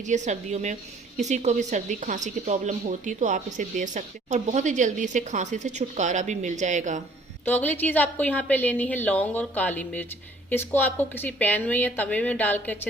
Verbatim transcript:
ये सर्दियों में किसी को भी सर्दी खांसी की प्रॉब्लम होती है तो आप इसे दे सकते हैं और बहुत ही जल्दी इसे खांसी से छुटकारा भी मिल जाएगा। तो अगली चीज़ आपको यहाँ पे लेनी है लौंग और काली मिर्च। इसको आपको किसी पैन में या तवे में डाल के अच्छे